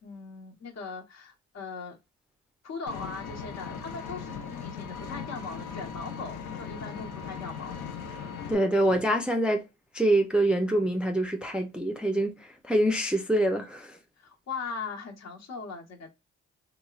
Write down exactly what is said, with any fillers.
嗯，那个呃，Poodle 啊这些的，它们都是挺典型的不太掉毛的卷毛狗，就一般都不太掉毛。对对，我家现在这个原住民他就是泰迪，他已经他已经十岁了。哇，很长寿了这个。